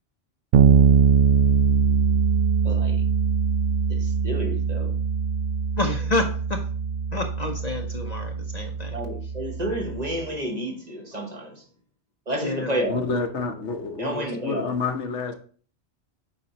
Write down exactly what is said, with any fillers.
But like, it's Steelers though. I'm saying two more the same thing. Like, the Steelers win when they need to sometimes. Unless it's the playoffs. They don't win the playoffs.